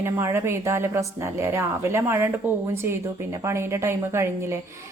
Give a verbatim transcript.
പിന്നെ മഴ പെയ്താൽ പ്രശ്നമല്ലേ, രാവിലെ മഴ കൊണ്ട് പോവുകയും ചെയ്തു, പിന്നെ പണീൻ്റെ ടൈം കഴിഞ്ഞില്ലേ.